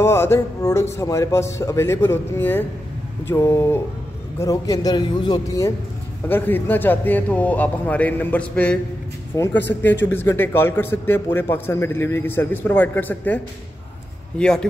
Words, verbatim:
Other products हमारे पास available होती हैं जो घरों के अंदर यूज़ होती हैं। अगर ख़रीदना चाहते हैं तो आप हमारे नंबर्स पे फ़ोन कर सकते हैं, चौबीस घंटे कॉल कर सकते हैं, पूरे पाकिस्तान में डिलीवरी की सर्विस प्रोवाइड कर सकते हैं। ये